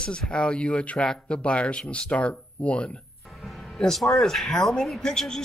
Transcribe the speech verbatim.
This is how you attract the buyers from start one. And as far as how many pictures you